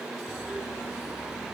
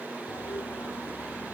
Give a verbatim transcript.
(no speech)